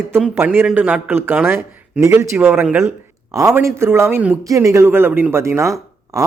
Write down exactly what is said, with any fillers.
பன்னிரெண்டு நாட்களுக்கான நிகழ்ச்சி விவரங்கள். ஆவணி திருவிழாவின் முக்கிய நிகழ்வுகள் அப்படின்னு பார்த்தீங்கன்னா